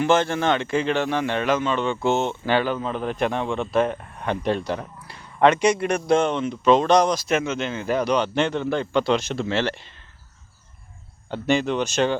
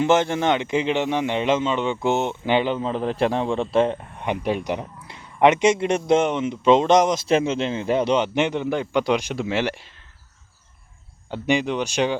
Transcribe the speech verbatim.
ತುಂಬ ಜನ ಅಡಿಕೆ ಗಿಡನ ನೆರಳಲ್ಲಿ ಮಾಡಬೇಕು, ನೆರಳಲ್ಲಿ ಮಾಡಿದ್ರೆ ಚೆನ್ನಾಗಿ ಬರುತ್ತೆ ಅಂತ ಹೇಳ್ತಾರೆ. ಅಡಿಕೆ ಗಿಡದ ಒಂದು ಪ್ರೌಢಾವಸ್ಥೆ ಅನ್ನೋದೇನಿದೆ ಅದು ಹದಿನೈದರಿಂದ ಇಪ್ಪತ್ತು ವರ್ಷದ ಮೇಲೆ, ಹದಿನೈದು ವರ್ಷ